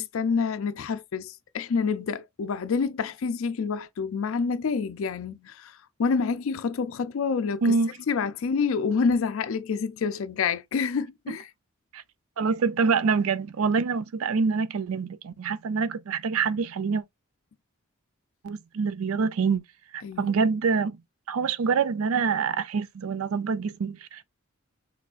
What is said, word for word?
نستنى نتحفز، إحنا نبدأ وبعدين التحفيز ييجي لوحده مع النتايج يعني، وأنا معاكِ خطوة بخطوة ولو إمم. كسلتِ ابعتي لي وأنا أزعق لِك يا ستي وأشجعِك. خلاص اتفقنا بجد، والله أنا مبسوطة أوي إن أنا كلمتِك، يعني حاسة إن أنا كنت محتاجة حد يخلّيني أبُص للرياضة تاني، أيوه. فبجد هو مش مجرد إن أنا أخس وإن أضبّط جسمي.